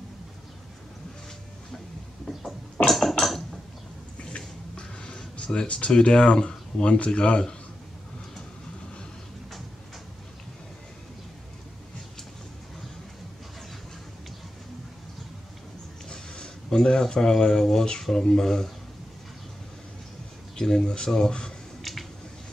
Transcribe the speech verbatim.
So that's two down, one to go. Wonder how far away I was from uh, getting this off.